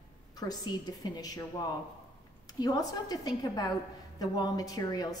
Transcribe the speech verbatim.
proceed to finish your wall. You also have to think about the wall materials